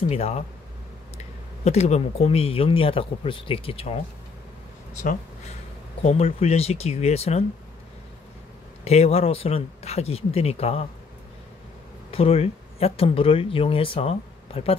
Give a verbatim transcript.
있습니다. 어떻게 보면 곰이 영리하다고 볼 수도 있겠죠. 그래서 곰을 훈련시키기 위해서는 대화로서는 하기 힘드니까 불을 얕은 불을 이용해서 발바닥